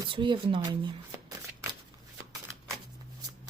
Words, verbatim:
працює в наймі.